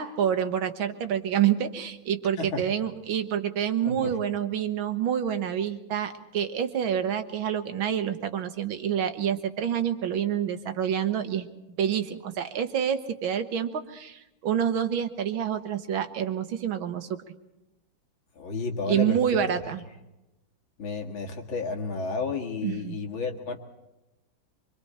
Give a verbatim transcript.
por emborracharte prácticamente y porque te den y porque te den muy buenos vinos, muy buena vista, que ese de verdad que es algo que nadie lo está conociendo y la y hace tres años que lo vienen desarrollando y es bellísimo. O sea, ese es, si te da el tiempo, unos dos días estarías a otra ciudad hermosísima como Sucre Oye, y Paola, pero muy fíjate, barata. me, me dejaste anonadado y, y voy a tomar